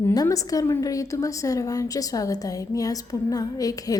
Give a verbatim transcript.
नमस्कार मंडळी, तुम्हा सर्वांचे स्वागत आहे. मी आज पुन्हा एक हेल्थ